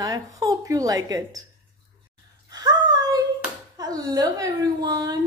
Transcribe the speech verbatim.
I hope you like it. Hi! Hello everyone!